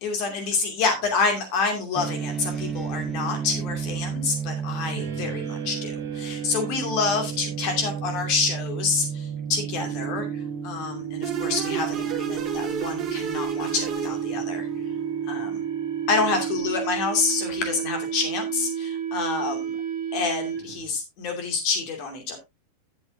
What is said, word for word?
It was on NBC, yeah, but I'm I'm loving it. Some people are not, who are fans, but I very much do. So we love to catch up on our shows together, um, and of course we have an agreement that one cannot watch it without the other. Um, I don't have Hulu at my house, so he doesn't have a chance, um, and he's nobody's cheated on each other.